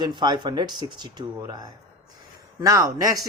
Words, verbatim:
Five hundred sixty two हो रहा है। Now next